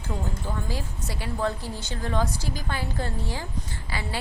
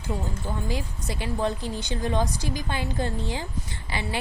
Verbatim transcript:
Throne. तो हमें second ball की इनिशियल वेलोसिटी भी फाइंड करनी है एंड